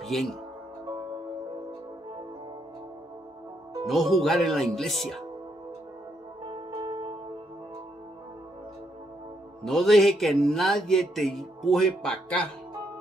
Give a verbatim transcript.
bien. No jugar en la iglesia. No deje que nadie te empuje para acá.